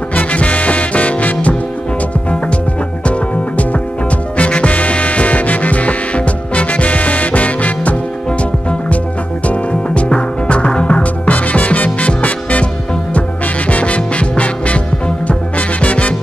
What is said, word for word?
(no speech)